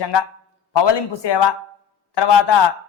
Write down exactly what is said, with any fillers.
పవలింపు సేవ, తర్వాత